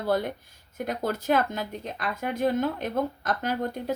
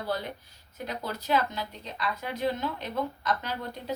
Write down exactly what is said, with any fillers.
বলে সেটা করছে আপনার দিকে আসার জন্য এবং আপনার প্রতি একটা